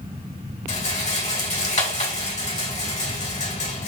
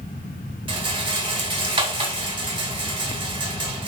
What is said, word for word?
(no speech)